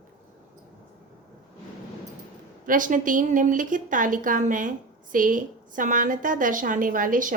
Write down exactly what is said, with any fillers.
प्रश्न तीन, निम्नलिखित तालिका में से समानता दर्शाने वाले शब्द